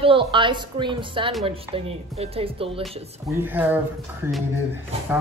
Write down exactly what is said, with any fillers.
A little ice cream sandwich thingy. It tastes delicious. We have created